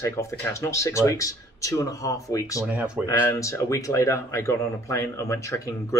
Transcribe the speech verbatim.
take off the cast. Not six right. weeks, two and a half weeks. Two and a half weeks. And a week later, I got on a plane and went trekking.